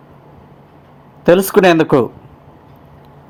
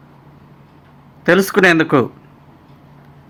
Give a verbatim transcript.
తెలుసుకునేందుకు